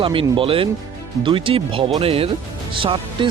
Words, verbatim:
আমিন বলেন, দুইটি ভবনের ষাটটি